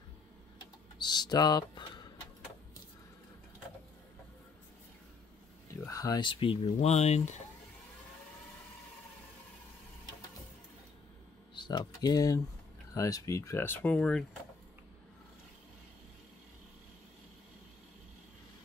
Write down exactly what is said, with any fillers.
Stop. Do a high speed rewind. Stop again. High speed fast forward.